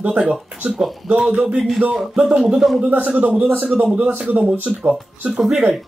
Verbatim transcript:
Do tego, szybko, do, do, biegnij do, do domu, do domu, do naszego domu, do naszego domu, do naszego domu, szybko, szybko, biegaj.